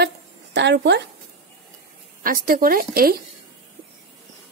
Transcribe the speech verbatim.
তার উপর আস্তে করে এই